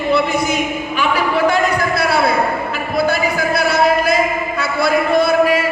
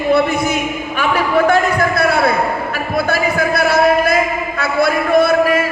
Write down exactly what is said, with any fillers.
OBC આપણે પોતાની સરકાર આવે અને પોતાની સરકાર આવે એટલે આ કોરિડોર ને